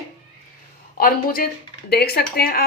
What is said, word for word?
और मुझे देख सकते हैं आप